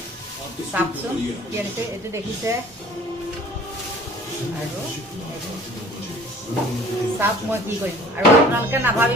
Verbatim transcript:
চাওকচোন কি আনিছে এইটো দেখিছে আৰু চাপ মই কি কৰিম আৰু আপোনালোকে নাভাবি